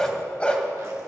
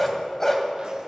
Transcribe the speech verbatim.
(no speech)